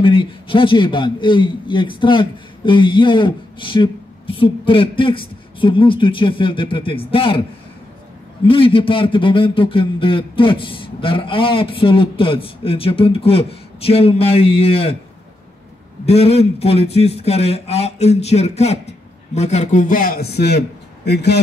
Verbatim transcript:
Și acei bani îi extrag, îi iau și sub pretext, sub nu știu ce fel de pretext. Dar nu-i departe momentul când toți, dar absolut toți, începând cu cel mai de rând polițist care a încercat măcar cumva să încalce